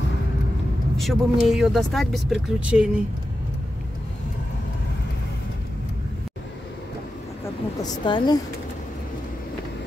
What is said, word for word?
Еще бы мне ее достать без приключений. Так, одну достали.